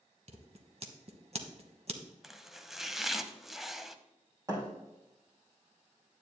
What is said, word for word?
(no speech)